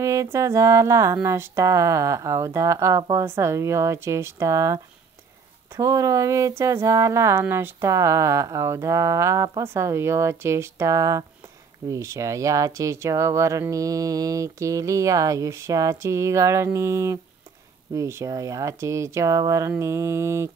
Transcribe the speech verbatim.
vetch झाला नष्टा अवधा अपसव्य चेष्टा थोर वेच झाला नष्टा अवधा अपसव्य चेष्टा विषयाची चवर्णी केली आयुष्याची गाळणी विषयाची चवर्णी